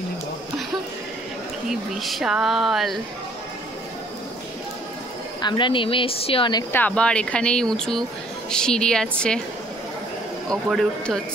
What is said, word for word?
কি বিশাল। আমরা নেমে এসছি অনেকটা, আবার এখানেই উঁচু সিঁড়ি আছে, ওপরে উঠতে হচ্ছে।